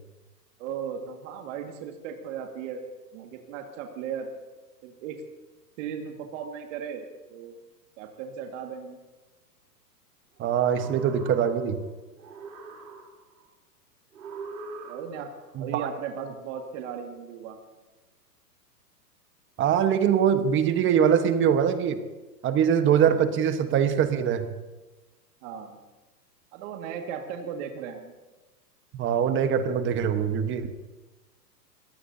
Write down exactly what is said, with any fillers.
तो हाँ भाई डिसरिस्पेक्ट हो जाती है, कितना अच्छा प्लेयर एक सीरीज में परफॉर्म नहीं करे तो कैप्टन से हटा देंगे। हाँ इसलिए तो दिक्कत आ गई थी। अभी अपने पास बहुत खिलाड़ी हैं युवा। हाँ लेकिन वो बीजीडी का ये वाला सीन भी होगा ना कि अभी जैसे दो हज़ार पच्चीस से सत्ताईस का सीन है। हाँ तो वो नए कैप्टन को देख रहे हैं। हाँ वो नए कैप्टन को देख रहे होंगे क्योंकि